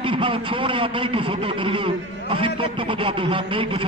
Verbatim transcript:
ਫਲ ਸੋਹਣਿਆ ਨਹੀਂ ਕਿਸੇ ਤੋਂ ਕਰੀਏ ਅਸੀਂ ਪੁੱਤ ਪੰਜਾਬੀ ਹਾਂ ਨਹੀਂ ਕਿਸੇ